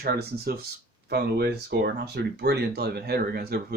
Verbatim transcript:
Richarlison still found a way to score an absolutely brilliant diving header against Liverpool.